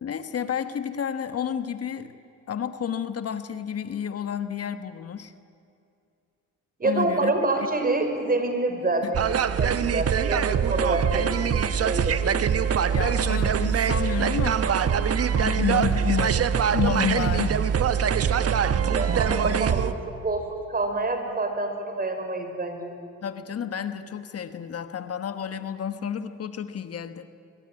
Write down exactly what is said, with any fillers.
Neyse ya, belki bir tane onun gibi ama konumu da Bahçeli gibi iyi olan bir yer bulunur. Ya da Ona göre. umarım Bahçeli zeminini düzeltmeye. Golsuz kalmaya bu saatten sonra dayanamayız bence. Tabii canım, ben de çok sevdim zaten. Bana voleyboldan sonra futbol çok iyi geldi.